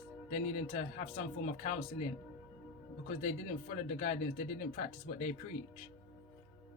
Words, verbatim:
they're needing to have some form of counseling because they didn't follow the guidance, they didn't practice what they preach.